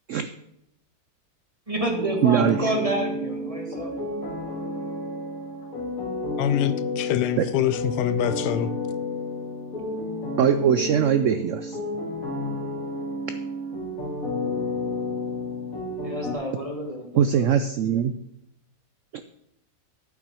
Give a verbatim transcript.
میاد دفاع لایک کار در میاد وایسا هم میاد کلیم خورش میکنه بچه رو. آی اوشن آی بهیاس حسین هستی؟